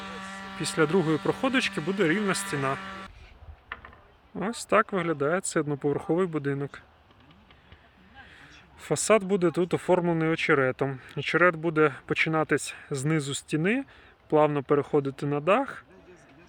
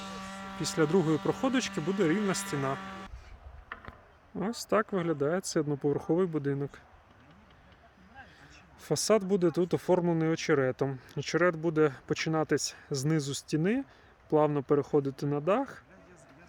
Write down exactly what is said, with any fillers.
Після другої проходочки буде рівна стіна. Ось так виглядає цей одноповерховий будинок. Фасад буде тут оформлений очеретом. Очерет буде починатись знизу стіни, плавно переходити на дах